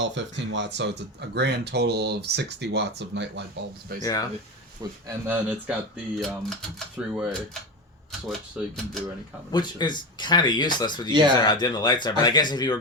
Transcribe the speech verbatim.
fifteen watts, so it's a, a grand total of sixty watts of night light bulbs, basically. Yeah. With, and then it's got the um, three-way switch, so you can do any combination. Which is kind of useless when you yeah. consider how dim the lights are, but I, I guess if you were